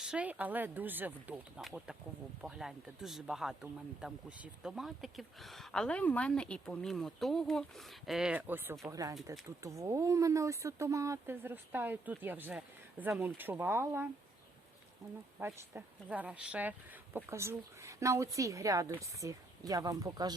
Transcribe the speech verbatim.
грошей, але дуже вдобна. Отакову, погляньте, дуже багато у мене там кущів томатиків. Але в мене і помімо того, ось, погляньте, тут у мене ось томати зростають. Тут я вже замульчувала. Воно, бачите, зараз ще покажу. На оцій грядочці я вам покажу.